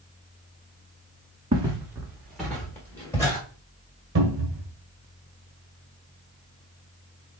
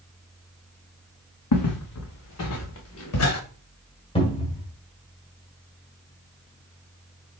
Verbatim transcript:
(no speech)